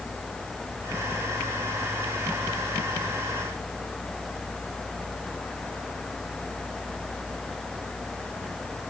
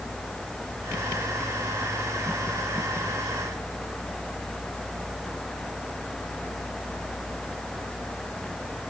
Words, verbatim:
(no speech)